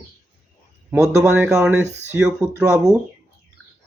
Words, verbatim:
মদ্যপানের কারণে স্বীয় পুত্র আবু